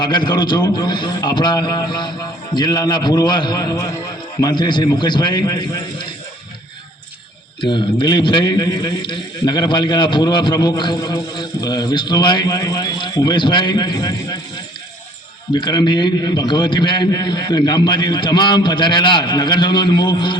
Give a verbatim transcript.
સ્વાગત કરું છું આપણા જિલ્લાના પૂર્વ મંત્રી શ્રી મુકેશભાઈ, દિલીપભાઈ, નગરપાલિકાના પૂર્વ પ્રમુખ વિષ્ણુભાઈ, ઉમેશભાઈ, વિક્રમજી, ભગવતીબેન, ગામમાંથી તમામ પધારેલા નગરજનો હું